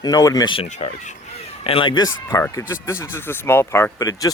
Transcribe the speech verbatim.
no admission charge. And like this park, it just this is just a small park, but it just